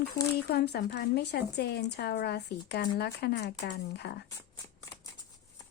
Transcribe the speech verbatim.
คุยความสัมพันธ์ไม่ชัดเจนชาวราศีกันลัคนากันค่ะ